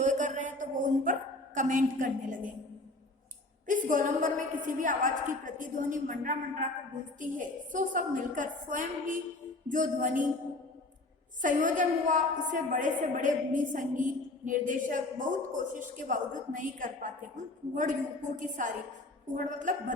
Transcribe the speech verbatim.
कर रहे हैं तो वो उन पर कमेंट करने लगे। इस गोलंबर में किसी भी आवाज की प्रतिध्वनि मंडरा मंडरा कर गूंजती है, सो सब मिलकर स्वयं ही जो ध्वनि संयोजन हुआ उसे बड़े से बड़े गुणी संगीत निर्देशक बहुत कोशिश के बावजूद नहीं कर पाते। उन फूहड़ युवकों की सारी, फूहड़ मतलब